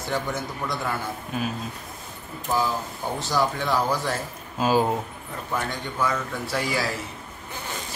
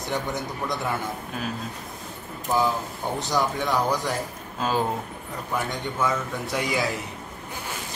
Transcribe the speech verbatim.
दुसऱ्यापर्यंत पडत राहणार. पाऊस आपल्याला हवाच आहे. हो, पाण्याची फार टंचाई आहे.